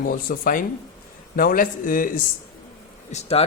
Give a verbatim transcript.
also fine. Now let's uh, start